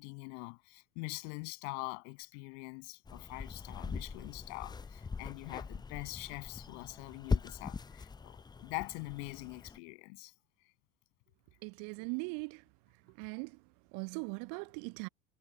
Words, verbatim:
eating in a Michelin star experience, a five star Michelin star, and you have the best chefs who are serving you this up. That's an amazing experience. It is indeed. And also, what about the Italian?